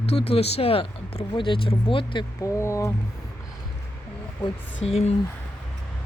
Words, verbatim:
Тут лише проводять роботи по оцім